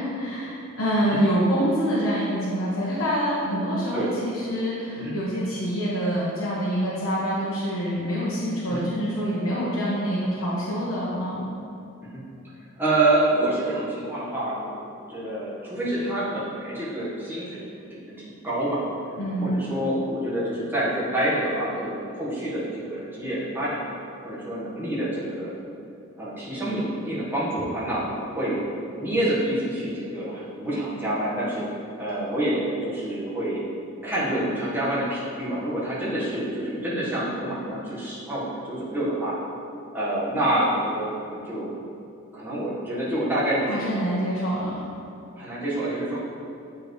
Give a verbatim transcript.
嗯，有工资的这样一个情况下，就大家很多时候对。其实有些企业的这样的一个加班都是没有薪酬的，嗯。甚至说也没有这样的一个调休的吗？嗯哼。呃，如果是这种情况的话，这个除非是他本来这个薪水就给的挺高吧，或者嗯。说我觉得就是在这待着的话，对你后续的这个职业发展，或者说能力的这个，呃，提升有一定的帮助的话，那我会捏着鼻子去这个无偿加班。但是，呃，我也就是会看这个无偿加班的频率吧，如果他真的是就是真的像罗马一样是十号晚九九六的话，呃，那我觉得可能就可能我觉得就大概率还是很难接受了。很难接受，就是说